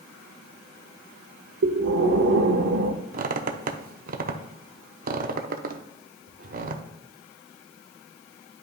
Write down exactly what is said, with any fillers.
(no speech)